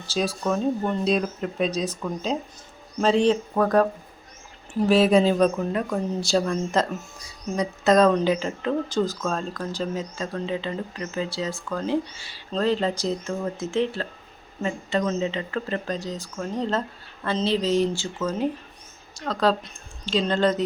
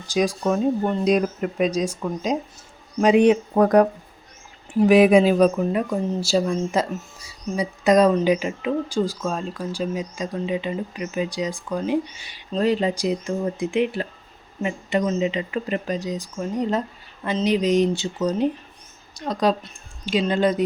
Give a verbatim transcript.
చేసుకొని బూందీలు ప్రిపేర్ చేసుకుంటే మరీ ఎక్కువగా వేగనివ్వకుండా కొంచెం అంతా మెత్తగా ఉండేటట్టు చూసుకోవాలి. కొంచెం మెత్తగా ఉండేటట్టు ప్రిపేర్ చేసుకొని ఇలా చేతితో ఒత్తితే ఇట్లా మెత్తగా ఉండేటట్టు ప్రిపేర్ చేసుకొని ఇలా అన్నీ వేయించుకొని ఒక గిన్నెలో